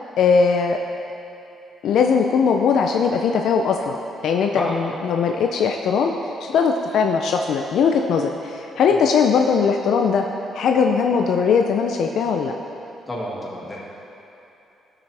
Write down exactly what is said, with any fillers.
آآ لازم يكون موجود عشان يبقى في تفاهم أصلًا، لإن أنت آه. لو ما لقيتش احترام مش هتقدر تتفاهم مع الشخص ده، دي وجهة نظري. هل أنت شايف برضه إن الاحترام ده حاجة مهمة وضرورية زي ما أنا شايفاها والّا لأ؟ طبعًا، طبعًا، دايمًا.